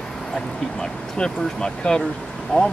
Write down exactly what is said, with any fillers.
I can keep my clippers, my cutters, all